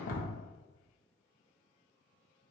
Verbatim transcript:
(no speech)